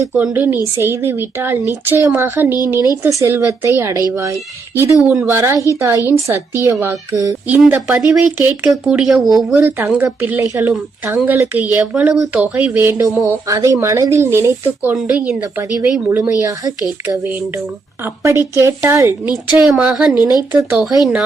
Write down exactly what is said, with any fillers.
கொண்டு நீ செய்துவிட்டால் நிச்சயமாக நீ நினைத்த செல்வத்தை அடைவாய். இது உன் வராகி தாயின் சத்திய வாக்கு. இந்த பதிவை கேட்கக்கூடிய ஒவ்வொரு தங்க பிள்ளைகளும் தங்களுக்கு எவ்வளவு தொகை வேண்டுமோ அதை மனதில் நினைத்து கொண்டு இந்த பதிவை முழுமையாக கேட்க வேண்டும். அப்படி கேட்டால் நிச்சயமாக நினைத்த தொகை